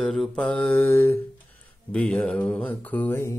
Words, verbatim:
रूपाय बिया खुवाई